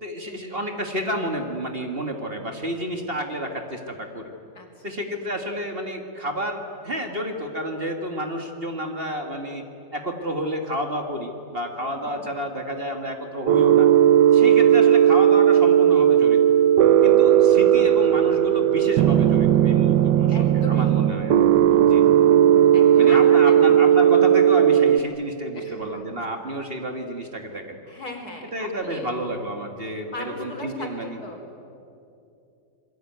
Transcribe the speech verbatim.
তো সে সে অনেকটা সেটা মনে মানি মনে পড়ে বা সেই জিনিসটা আগলে রাখার চেষ্টাটা করি। তো আচ্ছা। সেক্ষেত্রে আসলে মানি খাবার হ্যাঁ, জড়িত। কারণ যেহেতু মানুষজন আমরা মানি একত্র হলে খাওয়া-দাওয়া করি বা খাওয়া-দাওয়া ছাড়া দেখা যায় আমরা একত্র হইও না। সেই ক্ষেত্রে আসলে খাওয়া-দাওয়াটা সম্পূর্ণভাবে জড়িত। কিন্তু স্মৃতি এবং মানুষগুলো বিশেষভাবে জড়িত এই মুহূর্তগুলোর সঙ্গে একদমই আমার ঠিক। মনে হয়। জি, জি। মানে একদমই আপনা আপনি আপনার আপনার কথা থেকেও আমি সেই সেই জিনিসটাই বুঝতে পারলাম যে না আপনিও সেইভাবেই জিনিসটাকে দেখেন। হ্যাঁ, হ্যাঁ, এটা এটা বেশ আসলেই। ভালো লাগলো আমার যে এরকম মানুষগুলোর তিন দিন সাথে মানি তো